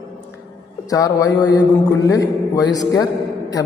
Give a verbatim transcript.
চার Y Y A গুণ করলে ওয়াই স্কোয়ার